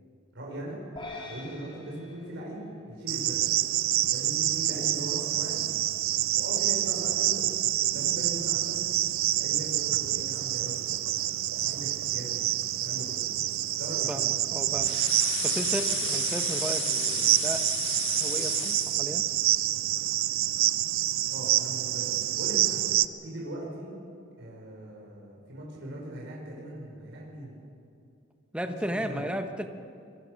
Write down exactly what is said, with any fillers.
رأيي أنا لو أنت جربت لازم يكون في لعيب يشيل الفرقة، لازم يكون في لعيب اللي هو رأس واحد، وأه في لعيب أربعة خمسة بس لازم يكون عندك لعيب زي ما أنت بتقول كده، عندك رأس عندك احتياج عنده جول. ده رأيي أنا. فاهمك اه فاهمك. بس انت شايف انت شايف من رأيك ان ده هوية صح حاليا؟ أه أنا مقتنع بيه، بقول لك صحيح في دلوقتي آه في ماتش اليونايتد هيلاعب تقريبا، هيلاعب مين؟ لاعب توتنهام، ما هيلاعب